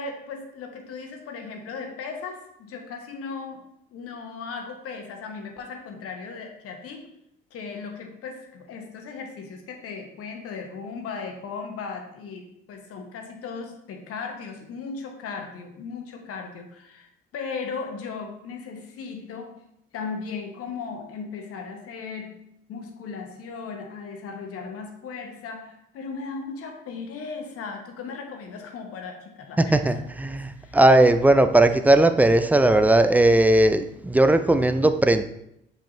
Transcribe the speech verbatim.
Pues lo que tú dices, por ejemplo, de pesas, yo casi no, no hago pesas, a mí me pasa al contrario de, que a ti, que lo que, pues, estos ejercicios que te cuento de rumba, de combat, y pues son casi todos de cardio, mucho cardio, mucho cardio, pero yo necesito también como empezar a hacer musculación, a desarrollar más fuerza, pero me da mucha pereza. ¿Tú qué me recomiendas como para quitar la pereza? Ay, bueno, para quitar la pereza, la verdad, eh, yo recomiendo pre-